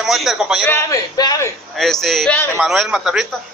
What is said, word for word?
muerte del compañero Véame, véame, este, véame. Emanuel Matarrita.